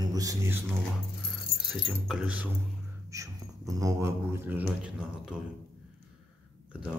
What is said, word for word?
Восени снова с этим колесом. В общем, новое будет лежать на готове. Когда